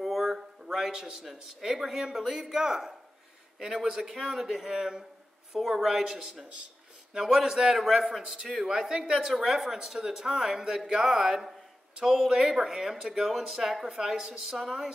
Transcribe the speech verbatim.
for righteousness. Abraham believed God, and it was accounted to him for righteousness. Now, what is that a reference to? I think that's a reference to the time that God told Abraham to go and sacrifice his son Isaac.